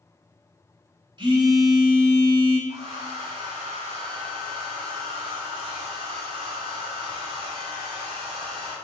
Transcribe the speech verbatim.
(no speech)